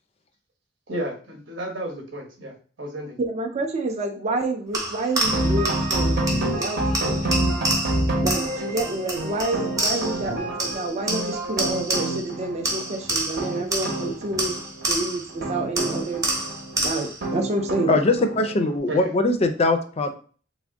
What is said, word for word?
Yeah, th- that that was the point. Yeah, I was ending. Yeah, my question is like, why, why is it doing like, you get me? Like, why, why did that work out? Why not just put it all there, sit it there, there's no questions, and then everyone can truly believe without any other doubt? That's what I'm saying. Uh, just a question. What what is the doubt part